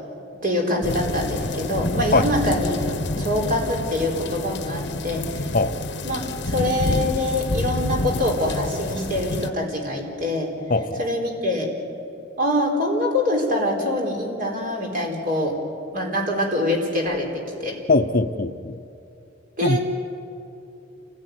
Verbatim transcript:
っていう感じだったんですけど、まあ、世の中に腸活っていう言葉もあって、はい、まあ、それでいろんなことをこう発信している人たちがいて、それ見て、ああこんなことしたら腸にいいんだなみたいにこう、まあ、なんとなく植え付けられてきて、ほうほうほう。で、うん